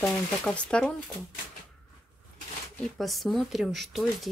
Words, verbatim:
Ставим пока в сторонку и посмотрим, что здесь